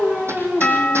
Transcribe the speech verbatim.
(no speech)